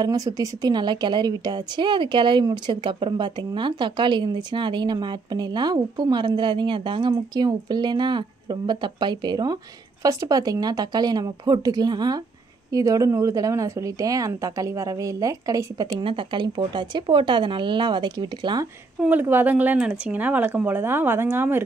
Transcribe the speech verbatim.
பாருங்க சுற்றி சுற்றி நல்லா கிளறி விட்டாச்சு. அது கிளறி முடிச்சதுக்கப்புறம் பார்த்திங்கன்னா தக்காளி இருந்துச்சுன்னா அதையும் நம்ம ஆட் பண்ணிடலாம். உப்பு மறந்துடாதீங்க, அதாங்க முக்கியம். உப்பு இல்லைன்னா ரொம்ப தப்பாகி போயிடும். ஃபஸ்ட்டு பார்த்திங்கன்னா தக்காளியை நம்ம போட்டுக்கலாம். இதோட நூறு தடவை நான் சொல்லிட்டேன், அந்த தக்காளி வரவே இல்லை. கடைசி பார்த்திங்கன்னா தக்காளியும் போட்டாச்சு. போட்டு அதை நல்லா வதக்கி விட்டுக்கலாம். உங்களுக்கு வதங்கலன்னு நினச்சிங்கன்னா வழக்கம் போல் தான், வதங்காமல்